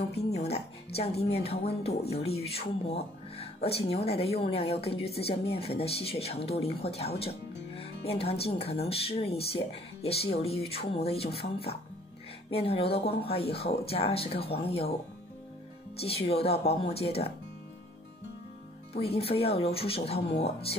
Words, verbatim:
用冰牛奶降低面团温度，有利于出模，而且牛奶的用量要根据自家面粉的吸水程度灵活调整。面团尽可能湿润一些，也是有利于出模的一种方法。面团揉到光滑以后，加二十克黄油，继续揉到薄膜阶段。不一定非要揉出手套膜，